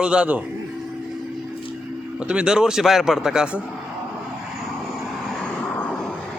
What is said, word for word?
जाधव, मग तुम्ही दरवर्षी बाहेर पडता का असं?